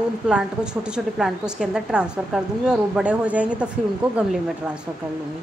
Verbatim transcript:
उन प्लांट को, छोटे छोटे प्लांट को उसके अंदर ट्रांसफ़र कर दूँगी और वो बड़े हो जाएंगे तो फिर उनको गमले में ट्रांसफ़र कर लूँगी।